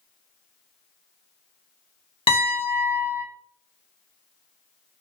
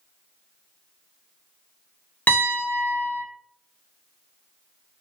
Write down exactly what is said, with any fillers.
(no speech)